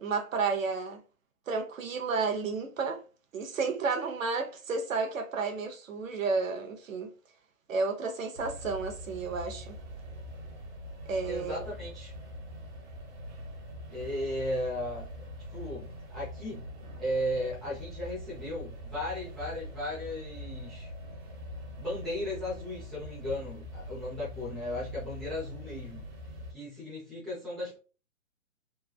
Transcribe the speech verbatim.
uma praia tranquila, limpa, e você entrar num mar que você sabe que a praia é meio suja, enfim, é outra sensação, assim, eu acho. É... Exatamente. É... Tipo, aqui é... a gente já recebeu várias, várias, várias bandeiras azuis, se eu não me engano, o nome da cor, né? Eu acho que é a bandeira azul mesmo, que significa são das